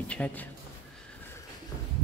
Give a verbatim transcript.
Печать.